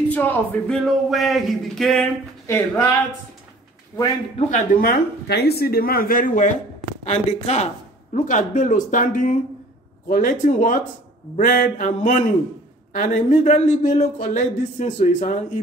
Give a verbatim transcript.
picture of a below where he became a rat. When look at the man, can you see the man very well? And the car. Look at Bello standing, collecting what? Bread and money. And immediately Bello collect these things to his hand.